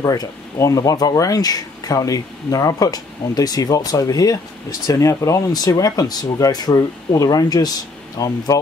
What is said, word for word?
Generator on the one volt range, currently no output. On D C volts over here, let's turn the output on and see what happens. So we'll go through all the ranges on volt